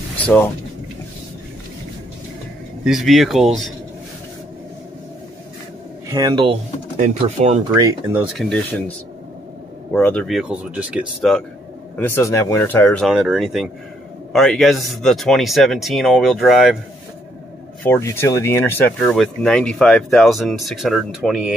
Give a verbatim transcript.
So these vehicles handle and perform great in those conditions where other vehicles would just get stuck. And this doesn't have winter tires on it or anything. All right, you guys, this is the twenty seventeen all-wheel drive Ford Utility Interceptor with ninety-five thousand six hundred twenty-eight